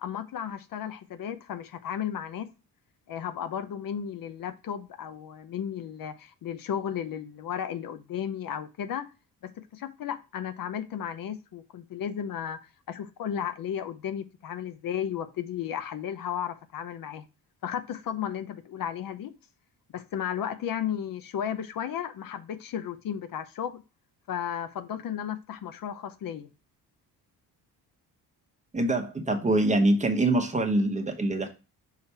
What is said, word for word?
اما اطلع هشتغل حسابات فمش هتعامل مع ناس، آه، هبقى برضو مني لللابتوب او مني ل- للشغل للورق اللي قدامي او كده. بس اكتشفت لا، انا اتعاملت مع ناس وكنت لازم أ- اشوف كل عقلية قدامي بتتعامل ازاي وابتدي احللها واعرف اتعامل معاها. فخدت الصدمة اللي انت بتقول عليها دي. بس مع الوقت يعني شوية بشوية ما حبيتش الروتين بتاع الشغل، ففضلت ان انا افتح مشروع خاص ليا. ايه ده؟ طب هو يعني كان ايه المشروع اللي ده اللي ده